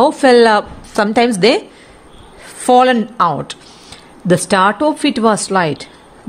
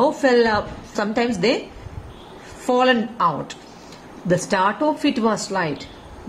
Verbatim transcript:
fell up. Sometimes they fallen out. The start of it was light.